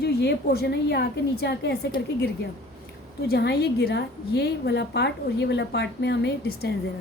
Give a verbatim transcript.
जो ये पोर्शन है ये आके नीचे आके ऐसे करके गिर गया, तो जहाँ ये गिरा ये वाला पार्ट और ये वाला पार्ट में हमें डिस्टेंस देना।